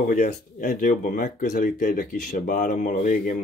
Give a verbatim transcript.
hogy ezt egyre jobban megközelíti, egyre kisebb árammal, a végén